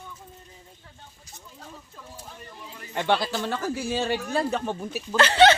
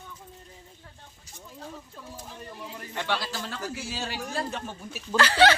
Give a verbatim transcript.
Ako nire-reg na dapat ako. Ay, bakit naman ako hindi nire-reg lang? Di ako mabuntik-buntik.